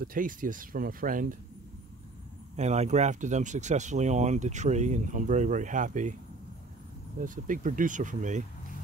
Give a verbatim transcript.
the tastiest from a friend, and I grafted them successfully on the tree, and I'm very, very happy. It's a big producer for me.